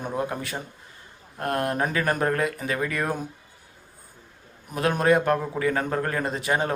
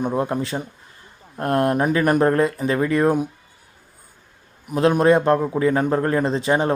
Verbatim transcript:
ரூபா கமிஷன். நன்றி நண்பர்களே. இந்த வீடியோ முதல் முறையாக பார்க்கக்கூடிய நண்பர்கள் எனது சேனலை